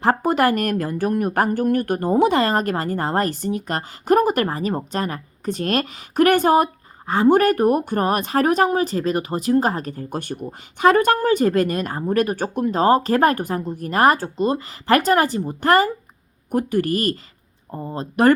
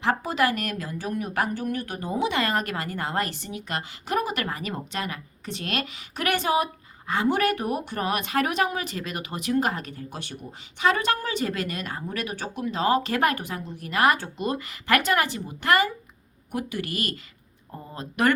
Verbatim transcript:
밥보다는 면 종류, 빵 종류도 너무 다양하게 많이 나와 있으니까 그런 것들 많이 먹잖아. 그지? 그래서 아무래도 그런 사료작물 재배도 더 증가하게 될 것이고, 사료작물 재배는 아무래도 조금 더 개발도상국이나 조금 발전하지 못한 곳들이 어, 넓